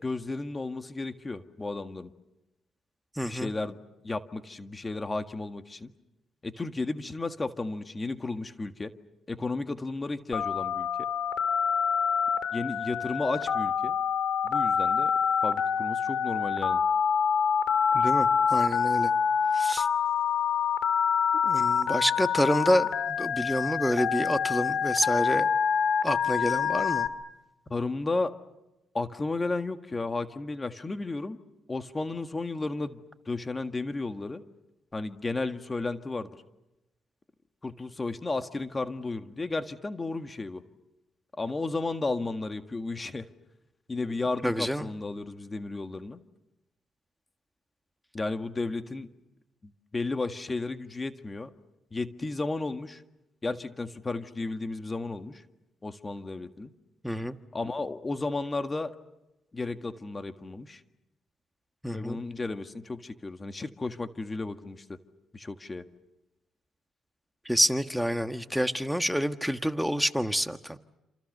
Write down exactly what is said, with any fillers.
gözlerinin olması gerekiyor bu adamların. Hı Bir hı. şeyler yapmak için, bir şeylere hakim olmak için. E Türkiye'de biçilmez kaftan bunun için. Yeni kurulmuş bir ülke. Ekonomik atılımlara ihtiyacı olan bir ülke. Yeni yatırıma aç bir ülke. Bu yüzden de fabrika kurması çok normal yani. Değil mi? Aynen öyle. Hmm, Başka tarımda b- biliyor musun böyle bir atılım vesaire aklına gelen var mı? Tarımda aklıma gelen yok ya. Hakim değilim. Ya şunu biliyorum. Osmanlı'nın son yıllarında döşenen demir yolları, hani genel bir söylenti vardır. Kurtuluş Savaşı'nda askerin karnını doyurdu diye. Gerçekten doğru bir şey bu. Ama o zaman da Almanlar yapıyor bu işi. Yine bir yardım Tabii canım. kapsamında alıyoruz biz demir yollarını. Yani bu devletin belli başlı şeylere gücü yetmiyor. Yettiği zaman olmuş. Gerçekten süper güç diyebildiğimiz bir zaman olmuş Osmanlı Devleti'nin. Hı hı. Ama o o zamanlarda gerekli atılımlar yapılmamış. Hı Ve hı. bunun ceremesini çok çekiyoruz. Hani şirk koşmak gözüyle bakılmıştı birçok şeye. Kesinlikle aynen ihtiyaç duymamış. Öyle bir kültür de oluşmamış zaten.